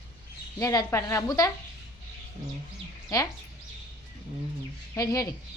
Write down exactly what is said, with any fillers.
ને રાજપાટ રમવું તાર હે હેડી હેડી